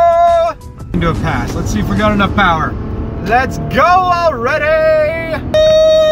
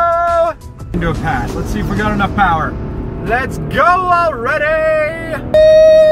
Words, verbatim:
Do a pass. Let's see if we got enough power. Let's go already!